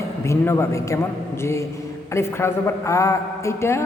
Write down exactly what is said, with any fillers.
ভিন্নভাবে, কেমন যে আলিফ খাড়া জবর আ, এইটা